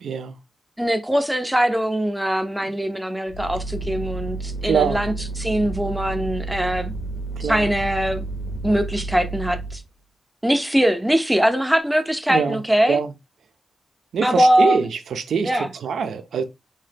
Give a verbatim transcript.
Ja. 'Ne große Entscheidung, äh, mein Leben in Amerika aufzugeben und in ein Klar. Land zu ziehen, wo man, äh, Klar. keine Möglichkeiten hat. Nicht viel, nicht viel. Also, man hat Möglichkeiten, Ja, okay. klar. Ne, verstehe Aber ich, verstehe ich ja. total. Al